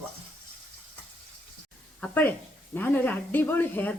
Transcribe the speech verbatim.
അപ്പോഴേ ഞാനൊരു അടിപൊളി ഹെയർ